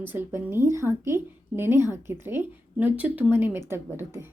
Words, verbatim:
ಒಂದು ಸ್ವಲ್ಪ ನೀರು ಹಾಕಿ ನೆನೆ ಹಾಕಿದರೆ ನುಚ್ಚು ತುಂಬಾ ಮೆತ್ತಗೆ ಬರುತ್ತೆ.